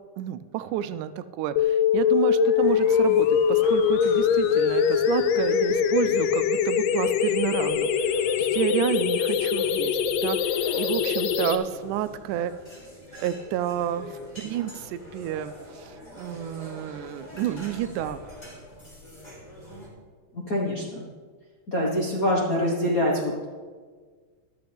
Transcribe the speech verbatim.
Ну, похоже на такое. Я думаю, что это может сработать, поскольку это действительно, это сладкое я использую как будто бы пластырь на рану. То есть я реально не хочу есть, да. И, в общем-то, сладкое это, в принципе, м, ну, не еда. Ну, конечно. Да, здесь важно разделять вот